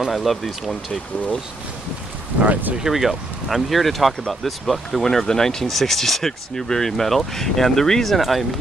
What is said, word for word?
I love these one-take rules. All right, so here we go. I'm here to talk about this book, the winner of the nineteen sixty-six Newbery Medal, and the reason I'm here